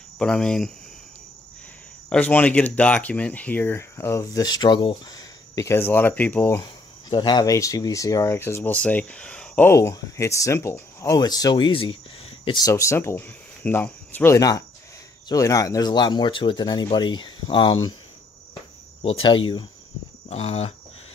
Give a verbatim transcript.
But I mean, I just want to get a document here of the struggle, because a lot of people that have H T B C R Xs will say, oh, it's simple. Oh, it's so easy. It's so simple. No, it's really not. It's really not. And there's a lot more to it than anybody um, will tell you. Uh,